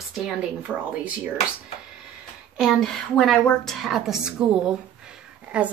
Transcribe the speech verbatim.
standing for all these years. And when I worked at the school as